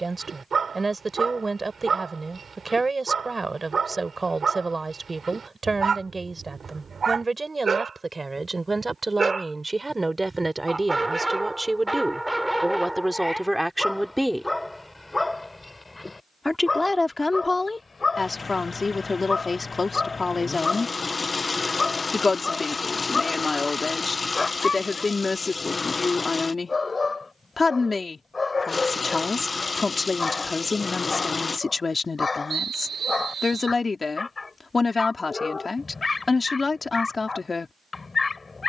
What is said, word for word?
against her, and as the two went up the avenue, a curious crowd of so-called civilized people turned and gazed at them. When Virginia left the carriage and went up to Laurine, she had no definite idea as to what she would do, or what the result of her action would be. "Aren't you glad I've come, Polly?" asked Phronsie, with her little face close to Polly's own. "The gods have been good to me in my old age, but they have been merciful to you, Ione." "Pardon me," cried Sir Charles, promptly interposing and understanding the situation at a glance. "There is a lady there, one of our party, in fact, and I should like to ask after her."